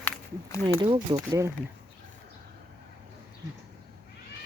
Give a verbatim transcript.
ไม่ดุกดุกเด้อ